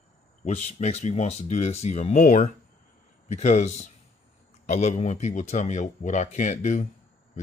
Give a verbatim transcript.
which makes me want to do this even more, because I love it when people tell me what I can't do.